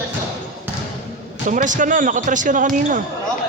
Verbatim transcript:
Tumrest ka na, nakatrash ka na kanina.